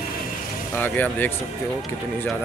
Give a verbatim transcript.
आगे आप देख सकते हो कितनी ज़्यादा